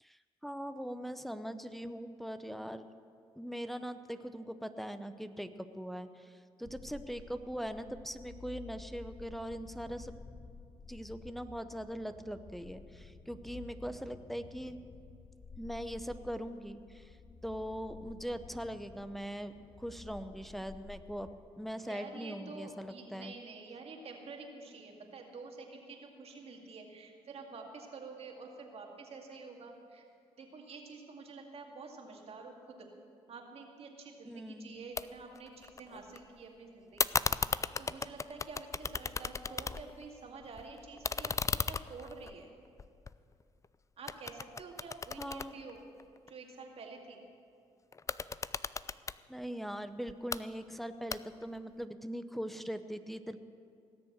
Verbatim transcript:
हाँ, वो मैं समझ रही हूँ पर यार मेरा ना देखो तुमको पता है ना कि ब्रेकअप हुआ है। तो जब से ब्रेकअप हुआ है ना तब से मेरे को ये नशे वगैरह और इन सारा सब चीज़ों की ना बहुत ज़्यादा लत लग गई है। क्योंकि मेरे को ऐसा लगता है कि मैं ये सब करूँगी तो मुझे अच्छा लगेगा, मैं खुश रहूँगी शायद, मेरे को अब मैं सैड यार नहीं ये तो होंगी ऐसा ये, लगता है। नहीं नहीं यार, ये टेम्पररी खुशी है, पता है, दो सेकंड की जो खुशी मिलती है फिर आप वापस करोगे और फिर वापस ऐसा ही होगा। देखो ये चीज तो मुझे लगता है आप बहुत समझदार हो खुद। आपने इतनी अच्छी जिंदगी जी है, हम्म। इतने आपने चीजें हासिल की है अपनी जिंदगी में। तो मुझे लगता है कि आप इतने समझदार हो, तो कि आपको ये समझ आ रही है चीज कि आपको क्या तोड़ रही है। आप कह सकते हो कि आप वही हाँ। नियति हो जो एक साल पहले थी। नहीं यार बिल्कुल नहीं, एक साल पहले तक तो मैं मतलब इतनी खुश रहती थी, इतनी